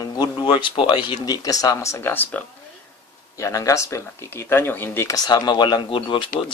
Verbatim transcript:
good works po ay hindi kasama sa gospel. Yan ang gospel. Nakikita nyo, hindi kasama walang good works po.